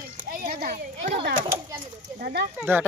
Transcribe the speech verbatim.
দাদা দাদা দাদা